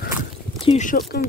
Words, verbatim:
Two shotgun